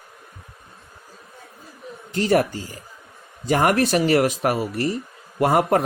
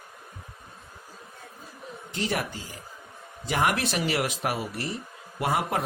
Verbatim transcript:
की जाती है। जहाँ भी संघ व्यवस्था होगी वहाँ पर